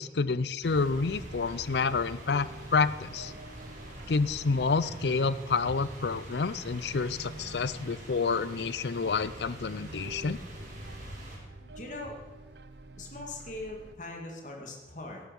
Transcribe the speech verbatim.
could ensure reforms matter in practice. Kids' small-scale pilot programs ensure success before nationwide implementation. You know, small scale pilots are a start,